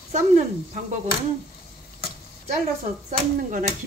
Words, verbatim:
삶는 방법은 잘라서 삶는 거나